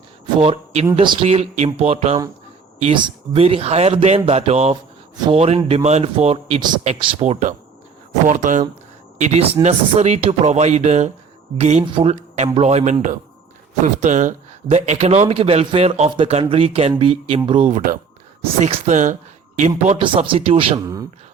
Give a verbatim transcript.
for industrial import is very higher than that of foreign demand for its export. Fourth, it is necessary to provide gainful employment. Fifth, the economic welfare of the country can be improved. Sixth, import substitution